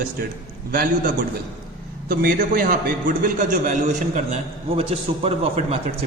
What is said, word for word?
Listed value the goodwill. तो मेरे को यहाँ पे गुडविल का जो वैल्यूएशन करना है वो बच्चे सुपर प्रॉफिट मेथड से